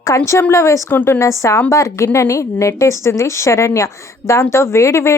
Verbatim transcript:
కంచంలో వేసుకుంటున్న సాంబార్ గిన్నెని నెట్టేస్తుంది శరణ్య. దాంతో వేడి వేడి